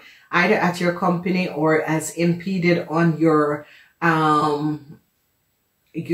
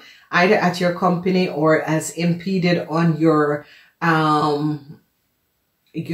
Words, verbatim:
either at your company or has impeded on your um